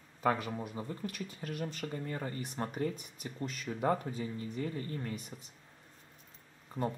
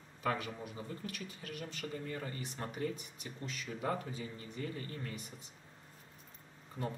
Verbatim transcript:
Также можно выключить режим шагомера и смотреть текущую дату, день недели и месяц. Кнопка